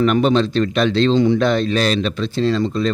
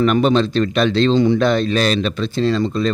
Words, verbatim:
நம்ப மறுத்து விட்டால் தெய்வம் உண்டா இல்லை என்ற பிரச்சனை நமக்குள்ளே